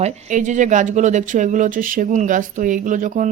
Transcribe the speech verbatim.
হয়। এই যে যে গাছগুলো দেখছো এগুলো হচ্ছে সেগুন গাছ। তো এইগুলো যখন